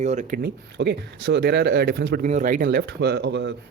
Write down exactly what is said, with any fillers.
your kidney. Okay, so there are uh, difference between your right and left uh, of, uh,